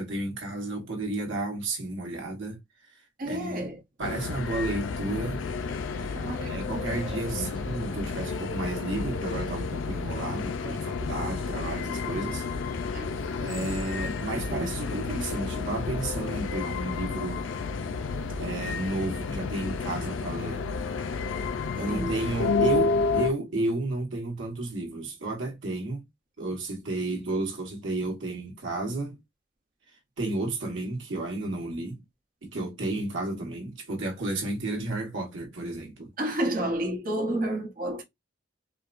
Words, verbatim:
eu tenho em casa, eu poderia dar um sim, uma olhada. É, É, parece uma boa leitura. É, qualquer dia, assim, que eu tivesse um pouco mais livre, porque agora tá um pouco enrolado, com faculdade, trabalho, essas coisas. É, mas parece super interessante. Eu tava pensando em pegar um livro é, novo, que já tenho em casa para ler. Eu não tenho, eu, eu, eu não tenho tantos livros. Eu até tenho, eu citei, todos que eu citei eu tenho em casa. Tem outros também que eu ainda não li e que eu tenho em casa também. Tipo, eu tenho a coleção inteira de Harry Potter, por exemplo. já li todo o Harry Potter.